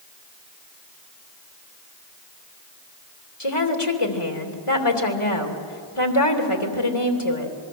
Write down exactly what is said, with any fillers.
She has a trick in hand, that much I know, but I'm darned if I can put a name to it.